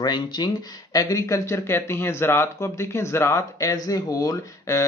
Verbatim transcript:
Wrenching. Agriculture कहते हैं ज़रात को। अब देखें ज़रात एज ए होल